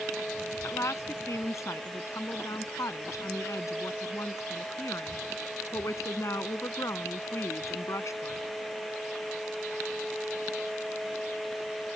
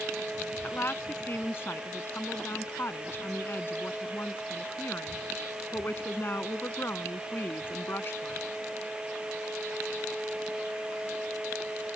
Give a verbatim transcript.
At last we came in sight of a tumble-down cottage on the edge of what had once been a clearing, but which was now overgrown with weeds and brushwood.